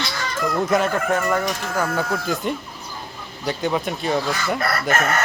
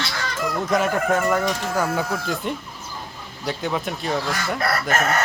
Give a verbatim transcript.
তো ওখানে একটা ফ্যান লাগা হচ্ছে, আমরা করতেছি, দেখতে পাচ্ছেন কি অবস্থা দেখেন।